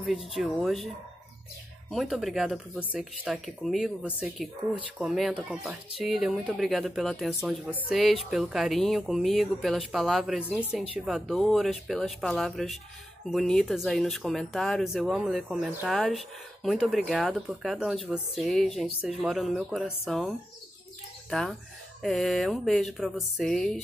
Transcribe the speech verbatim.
O vídeo de hoje. Muito obrigada por você que está aqui comigo, você que curte, comenta, compartilha. Muito obrigada pela atenção de vocês, pelo carinho comigo, pelas palavras incentivadoras, pelas palavras bonitas aí nos comentários. Eu amo ler comentários. Muito obrigada por cada um de vocês, gente. Vocês moram no meu coração, tá? É, um beijo para vocês.